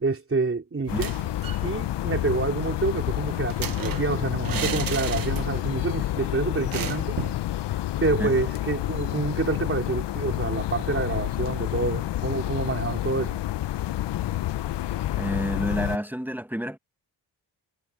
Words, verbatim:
Este, y qué, y me pegó algo muy feo, que fue como que la tecnología, o sea, en el momento como que la grabación, o sea, se me hizo una historia súper interesante, pero pues, ¿qué, ¿qué tal te pareció, o sea, la parte de la grabación, de todo, cómo, cómo manejaron todo eso? Eh, lo de la grabación de las primeras